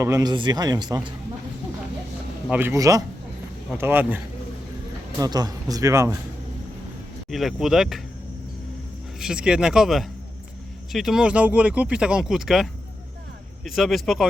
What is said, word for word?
Problem ze zjechaniem stąd. Ma być burza? No to ładnie. No to zwiewamy. Ile kłódek? Wszystkie jednakowe. Czyli tu można u góry kupić taką kłódkę i sobie spokojnie